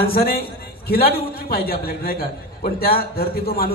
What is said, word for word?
माणसाने खिलाडी वृत्ती पाहिजे आपल्याकडे नाही का, पण त्या धरतीचा माणूस